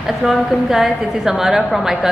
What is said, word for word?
Assalamualaikum guys, this is Amara from Ika